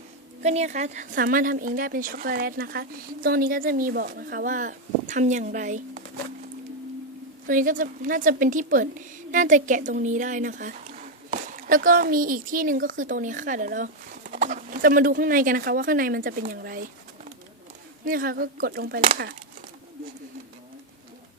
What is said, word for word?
ก็เนี่ยค่ะสามารถทำเองได้เป็นช็อกโกแลตนะคะตรงนี้ก็จะมีบอกนะคะว่าทำอย่างไรตรงนี้ก็จะน่าจะเป็นที่เปิดน่าจะแกะตรงนี้ได้นะคะแล้วก็มีอีกที่หนึ่งก็คือตรงนี้ค่ะเดี๋ยวเราจะมาดูข้างในกันนะคะว่าข้างในมันจะเป็นอย่างไรนี่ค่ะก็กดลงไปเลยค่ะ